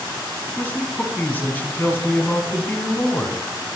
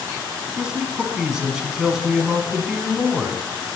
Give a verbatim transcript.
With me cookies, and she tells me about the dear Lord.